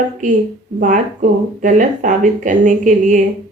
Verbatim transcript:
की बात को गलत साबित करने के लिए